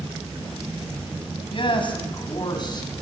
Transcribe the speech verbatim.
Yes, of course.